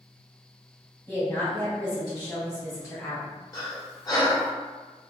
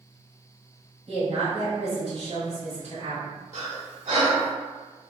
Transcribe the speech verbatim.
He had not yet risen to show his visitor out.